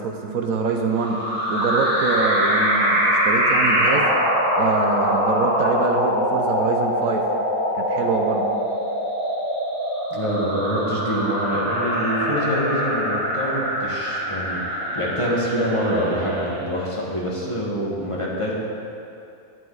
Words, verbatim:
فورزا هورايزون واحد وجربت يعني اشتريت يعني جهاز آه جربت عليه بقى اللي هو فورزا هورايزون خمسة كانت حلوه برضه. لا ما جربتش دي. انا فورزا هورايزون ما جربتش يعني، لعبتها بس كده مره ولا حاجه مع واحد صاحبي بس وما لعبتهاش